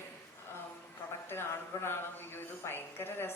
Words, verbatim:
product കാണുമ്പോഴാണ് അയ്യോ ഇത് ഭയങ്കര രസം